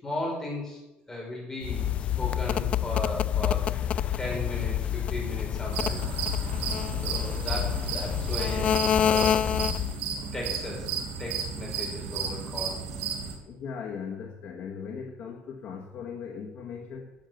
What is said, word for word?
small things uh, will be spoken for for ten minutes, fifteen minutes sometimes. So that that's why I prefer texts, text messages over calls. Yeah, I understand. And when it comes to transferring the information,